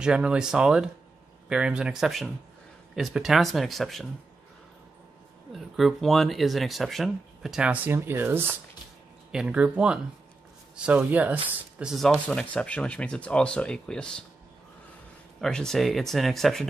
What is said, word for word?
generally solid, barium's an exception. Is potassium an exception? Group one is an exception. Potassium is in group one. So yes, this is also an exception, which means it's also aqueous. Or I should say it's an exception